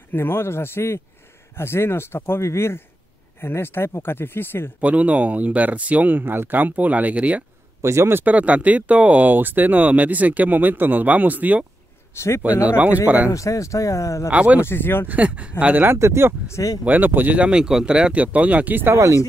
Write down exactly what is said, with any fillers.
Ni modo, así, así nos tocó vivir en esta época difícil. Pon uno inversión al campo, la alegría. Pues yo me espero tantito, o usted no me dice en qué momento nos vamos, tío. Sí, pues, pues nos vamos para... Usted, estoy a la ah, disposición. Bueno. Adelante, tío. Sí. Bueno, pues yo ya me encontré a tío Toño. Aquí estaba limpiando.